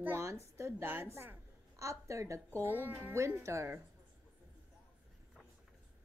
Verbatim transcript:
wants to dance after the cold winter.